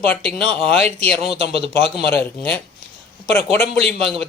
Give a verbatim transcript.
பார்த்திங்கன்னா ஆயிரத்தி இரநூத்தம்பது பாக்கு மரம் இருக்குங்க. அப்புறம் கொடம்புளிம்பாங்க